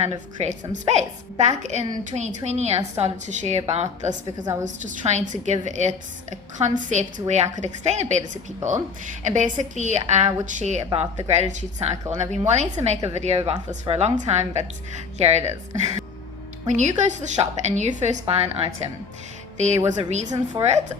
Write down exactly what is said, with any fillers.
kind of create some space. Back in twenty twenty, I started to share about this because I was just trying to give it a concept where I could explain it better to people. And basically I would share about the gratitude cycle. And I've been wanting to make a video about this for a long time, but here it is. When you go to the shop and you first buy an item, there was a reason for it.